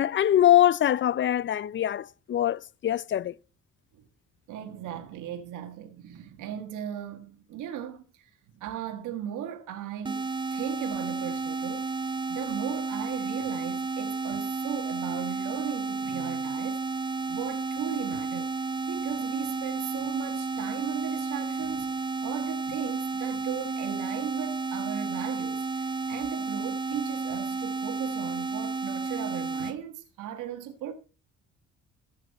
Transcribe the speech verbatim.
and more self-aware than we are was yesterday. Exactly, exactly. And uh, you know, uh, the more I think about the personal growth, the more I realize it's also about learning to prioritize what truly matter. Because we spend so much time on the distractions or the things that don't align with our values. And the growth teaches us to focus on what nurture our minds, heart, and also purpose.